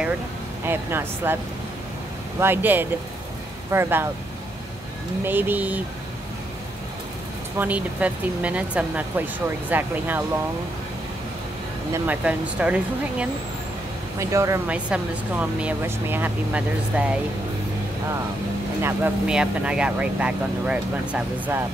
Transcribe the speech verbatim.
I have not slept. Well, I did for about maybe twenty to fifty minutes. I'm not quite sure exactly how long. And then my phone started ringing. My daughter and my son was calling me and wished me a happy Mother's Day. Um, and that woke me up, and I got right back on the road once I was up.